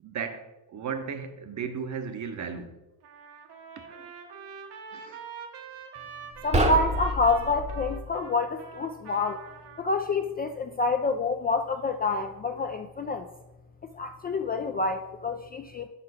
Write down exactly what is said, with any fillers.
that what they they do has real value. Sometimes a housewife thinks her world is too small because she stays inside the home most of the time, but her influence is actually very wide because she shapes